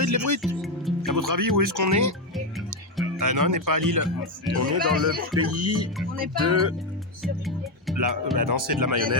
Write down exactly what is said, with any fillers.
Les brutes. À votre avis, où est-ce qu'on est? Ah non, on n'est pas à Lille. On est dans le pays de la... Bah non, c'est de la mayonnaise.